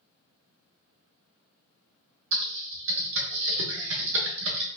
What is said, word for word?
(no speech)